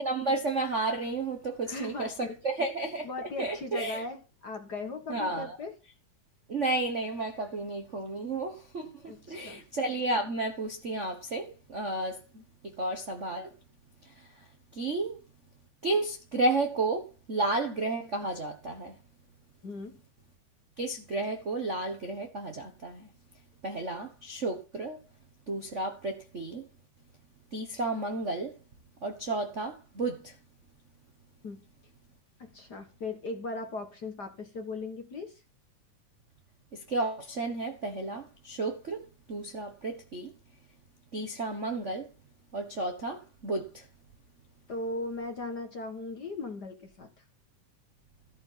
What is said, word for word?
Number से मैं हार रही हूँ तो कुछ नहीं कर सकते। बहुत ही अच्छी जगह है। आप गए हो कभी उधर हाँ। पे? नहीं नहीं, मैं कभी नहीं घूमी हूँ। अच्छा। चलिए अब मैं पूछती हूँ आपसे अ, एक और सवाल कि किस ग्रह को लाल ग्रह कहा जाता है? हम्म। किस ग्रह को लाल ग्रह कहा जाता है? पहला शुक्र, दूसरा पृथ्वी, तीसरा मंगल और चौथा बुध। हम्म, अच्छा, फिर एक बार आप ऑप्शंस वापस से बोलेंगे प्लीज? इसके ऑप्शन है पहला शुक्र, दूसरा पृथ्वी, तीसरा मंगल और चौथा बुध। तो मैं जाना चाहूंगी मंगल के साथ।